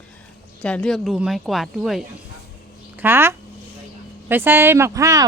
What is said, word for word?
จะเลือกดูไม้กวาดด้วยค่ะไปใส่มะพร้าว